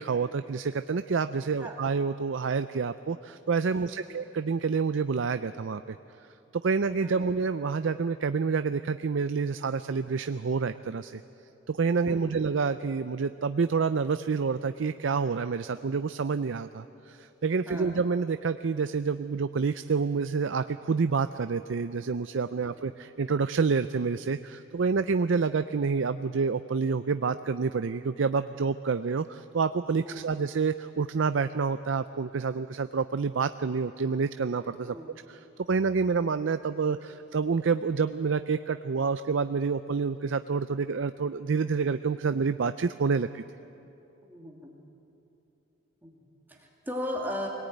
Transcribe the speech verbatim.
देखा हुआ था कि जिसे कहते हैं ना कि आप जैसे आए हो तो हायर किया आपको, तो ऐसे मुझसे केक कटिंग के लिए मुझे बुलाया गया था वहाँ पे। तो कहीं न कहीं जब मुझे वहाँ जाके मैं केबिन में जाके देखा कि मेरे लिए जो सारा सेलिब्रेशन हो रहा है एक तरह से, तो कहीं न कहीं मुझे लगा कि मुझे तब भी थोड़ा नर्वस फ़ील हो रहा था कि ये क्या हो रहा है मेरे साथ? मुझे कुछ समझ नहीं आ रहा था। लेकिन फिर हाँ, जब मैंने देखा कि जैसे जब जो कलीग्स थे वो मुझसे आके खुद ही बात कर रहे थे, जैसे मुझसे अपने आप इंट्रोडक्शन ले रहे थे मेरे से, तो कहीं न कहीं मुझे लगा कि नहीं अब मुझे ओपनली होके बात करनी पड़ेगी क्योंकि अब आप जॉब कर रहे हो, तो आपको कलीग्स के साथ जैसे उठना-बैठना होता है, आपको उनके साथ उनके साथ प्रॉपर्ली बात करनी होती है, मैनेज करना पड़ता है सब कुछ। तो कहीं न कहीं मेरा मानना है तब तब उनके जब मेरा केक कट हुआ उसके बाद मेरी ओपनली उनके साथ थोड़ी-थोड़ी अ, थोड़ धीरे-धीरे करके उनके साथ मेरी बातचीत होने लगी थी। हुँ, हुँ, हुँ। तो अ